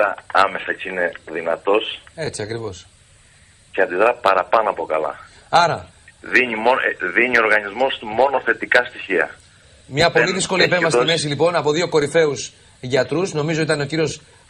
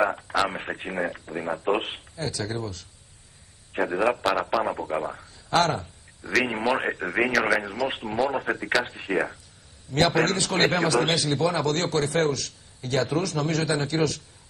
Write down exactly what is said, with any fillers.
άμεσα και είναι δυνατός. Έτσι ακριβώς. Και αντιδρά παραπάνω από καλά. Άρα δίνει, μόνο, δίνει ο οργανισμός του μόνο θετικά στοιχεία. Μια πολύ δύσκολη επέμβαση στη μέση λοιπόν από δύο κορυφαίους γιατρούς. Νομίζω ήταν ο κύριος